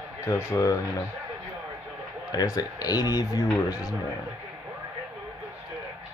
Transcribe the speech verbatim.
Because, uh, you know, like I said, eighty viewers is more.